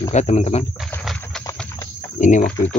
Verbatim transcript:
juga teman-teman. Ini waktu itu